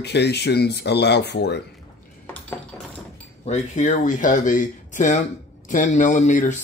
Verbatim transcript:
Specifications allow for it. Right here we have a ten millimeter